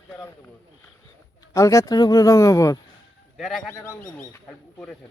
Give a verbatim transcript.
হালকা একটু উপরে রং হবো।